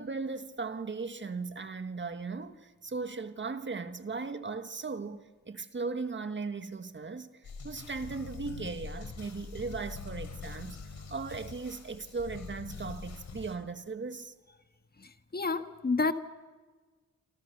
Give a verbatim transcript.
build these foundations and uh, you know social confidence while also exploring online resources to strengthen the weak areas, maybe revise for exams or at least explore advanced topics beyond the syllabus. Yeah, that